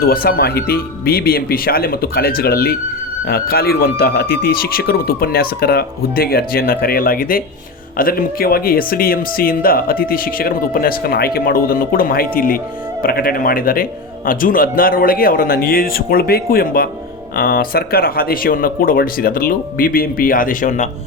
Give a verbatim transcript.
ಹೊಸ ಮಾಹಿತಿ, B B M P ಶಾಲೆ ಮತ್ತು ಕಾಲೇಜುಗಳಲ್ಲಿ ಖಾಲಿರುವಂತಹ ಅತಿಥಿ ಶಿಕ್ಷಕರು ಮತ್ತು ಉಪನ್ಯಾಸಕರ ಹುದ್ದೆಗೆ ಅರ್ಜಿಯನ್ನು ಕರೆಯಲಾಗಿದೆ. ಅದರಲ್ಲಿ ಮುಖ್ಯವಾಗಿ ಎಸ್ ಡಿ ಎಂ ಸಿಯಿಂದ ಅತಿಥಿ ಶಿಕ್ಷಕರು ಮತ್ತು ಉಪನ್ಯಾಸಕರನ್ನು ಆಯ್ಕೆ ಮಾಡುವುದನ್ನು ಕೂಡ ಮಾಹಿತಿಯಲ್ಲಿ ಪ್ರಕಟಣೆ ಮಾಡಿದ್ದಾರೆ. ಜೂನ್ ಹದಿನಾರರೊಳಗೆ ಅವರನ್ನು ನಿಯೋಜಿಸಿಕೊಳ್ಬೇಕು ಎಂಬ ಸರ್ಕಾರ ಆದೇಶವನ್ನು ಕೂಡ ಹೊರಡಿಸಿದೆ. ಅದರಲ್ಲೂ ಬಿ ಬಿ ಎಂ ಪಿ ಆದೇಶವನ್ನು